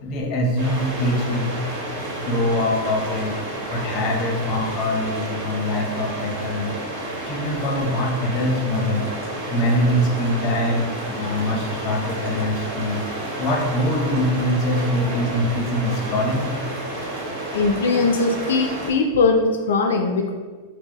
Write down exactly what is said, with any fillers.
They assume P H D grow up perfect, but habits form early become lifelong patterns. Children follow what adults model. Managing screen time uh, must start with adults too. What role do influencers play in increasing scrolling? Influencers keep people scrolling